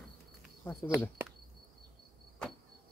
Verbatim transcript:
Hai să vedem.